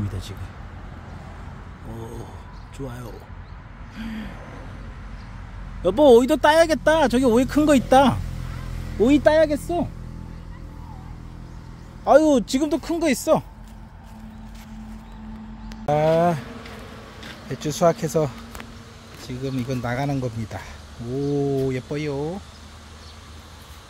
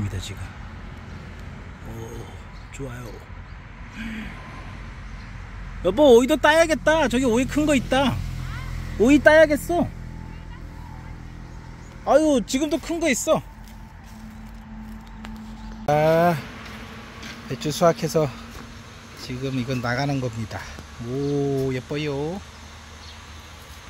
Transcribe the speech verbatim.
입니다 지금. 오, 좋아요. 여보, 오이도 따야겠다. 저기 오이 큰 거 있다. 오이 따야겠어. 아유, 지금도 큰 거 있어. 아, 배추 수확해서 지금 이건 나가는 겁니다. 오, 예뻐요.